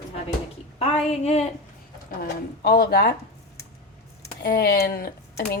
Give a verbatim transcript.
having to keep buying it, um, all of that. And I mean,